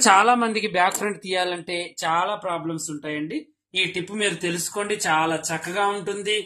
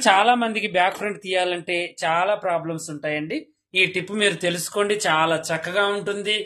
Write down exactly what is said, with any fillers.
చాలా మందికి back front తీయాలంటే చాలా ప్రాబ్లమ్స్ ఉంటాయండి. ఈ టిప్ మీరు తెలుసుకోండి, చాలా చక్కగా ఉంటుంది.